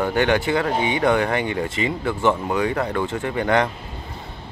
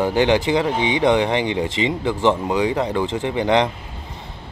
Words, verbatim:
Đây là chiếc ét ét i đời hai nghìn không trăm lẻ chín được dọn mới tại Đồ Chơi Chết Việt Nam.